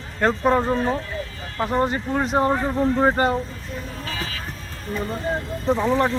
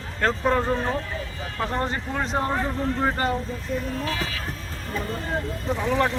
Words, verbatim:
Help করার জন্য। পাশাপাশি পুলিশের আরো বন্ধু, এটা ভালো লাগলো।